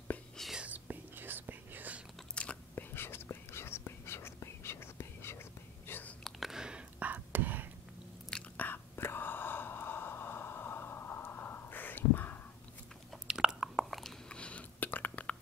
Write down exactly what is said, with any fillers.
Beijos, beijos, beijos. Beijos, beijos, beijos, beijos, beijos, beijos. Até a próxima.